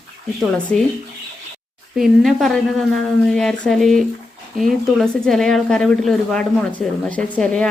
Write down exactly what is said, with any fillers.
ഈ തുളസി. പിന്നെ പറയുന്നത് എന്താണെന്ന് വിചാരിച്ചാൽ ഈ തുളസി ചില ആൾക്കാരുടെ വീട്ടിൽ ഒരുപാട് മുളച്ച് വരും. പക്ഷേ ചില